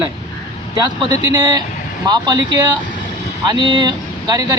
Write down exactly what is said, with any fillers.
त्याच पद्धतीने महापालिके आणि कार्यकारी